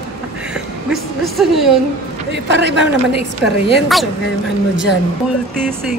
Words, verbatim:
gusto, gusto nyo yun? Eh, para iba naman na experience. Ay! Ngayon ano dyan. Multising.